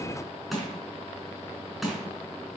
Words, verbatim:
(no speech)